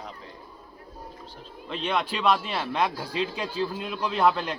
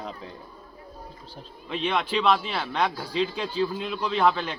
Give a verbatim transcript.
यहाँ पे। ये अच्छी बात नहीं है, मैं घसीट के चीफ मिनिस्टर को भी यहाँ पे ले